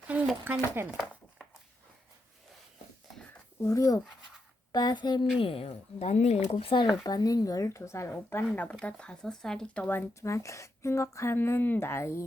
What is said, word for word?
행복한 셈. 우리 오빠 셈이에요. 나는 일곱 살, 오빠는 열두 살. 오빠는 나보다 다섯 살이 더 많지만 생각하는 나이